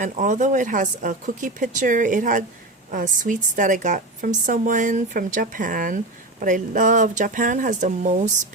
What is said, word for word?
And although it has a cookie picture, it had uh, sweets that I got from someone from Japan. But I love, Japan has the most